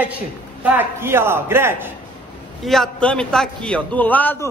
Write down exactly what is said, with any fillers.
Gretchen tá aqui, olha lá, ó, Gretchen. E a Tami tá aqui, ó, do lado